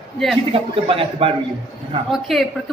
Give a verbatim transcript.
Yeah. Kita perkembangan terbaru you. Ha. Okey,